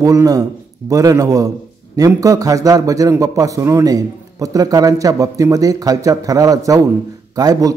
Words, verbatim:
बोलणं बरं नव्हं. नेमकं खासदार बजरंग बाप्पा सोनवणे पत्रकारांच्या बाबतीमध्ये खालच्या थराला जाऊन काय बोल